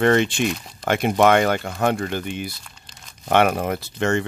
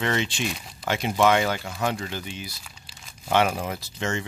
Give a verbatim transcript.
very cheap. I can buy like a hundred of these. I don't know, it's very, very